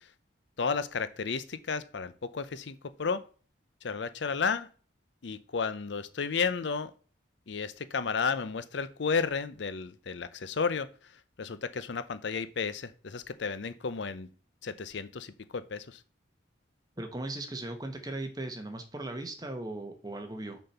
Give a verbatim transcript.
todas las características para el Poco F cinco Pro, charalá, charalá, y cuando estoy viendo y este camarada me muestra el Q R del, del accesorio, resulta que es una pantalla I P S, de esas que te venden como en setecientos y pico de pesos. Pero ¿cómo dices que se dio cuenta que era I P S? ¿Nomás por la vista o, o algo vio?